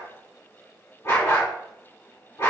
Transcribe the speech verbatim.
(no speech)